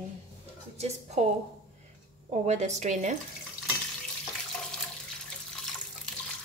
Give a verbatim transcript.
Just pour over the strainer.